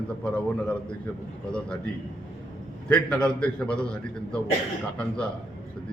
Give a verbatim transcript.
पराभव नगराध्यक्ष पदासाठी थेट नगराध्यक्ष पदासाठी त्यांचा काकांचा